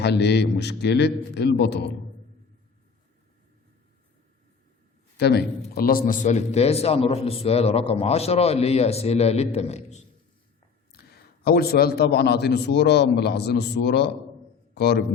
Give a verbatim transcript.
حل ايه؟ مشكلة البطالة. تمام، خلصنا السؤال التاسع. نروح للسؤال رقم عشرة اللي هي أسئلة للتميز. أول سؤال طبعا أعطيني صورة، ملاحظين الصورة قارب